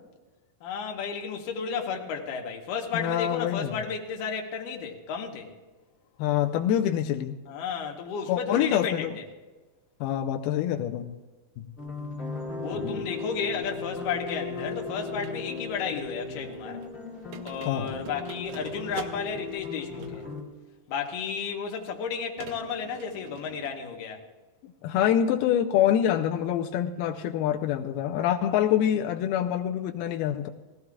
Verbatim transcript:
हाँ भाई, लेकिन उससे थोड़ी सा फर्क पड़ता है भाई। फर्स्ट पार्ट में देखो ना, फर्स्ट पार्ट में इतने सारे एक्टर नहीं थे, कम थे। हाँ तब भी वो कितनी चली। हाँ तो वो उस पर थोड़ी डिपेंडेंट है। हाँ बात तो सही कर रहे हो तुम। वो तुम देखोगे अगर फर्स्ट पार्ट के अंदर, तो फर्स्ट पार्ट में एक ही बड़ा हीरो है अक्षय कुमार, और हाँ। बाकी अर्जुन रामपाल है, रितेश देशमुख है, बाकी वो सब सपोर्टिंग एक्टर नॉर्मल है ना, जैसे बमन ईरानी हो गया। हाँ इनको तो कौन ही जानता था, मतलब उस टाइम इतना अक्षय कुमार को जानता था, रामपाल को भी, अर्जुन रामपाल को भी कोई इतना नहीं जानता।